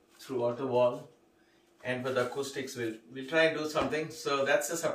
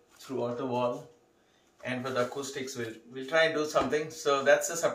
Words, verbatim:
throughout the wall. And for the acoustics, we'll, we'll try and do something. So that's a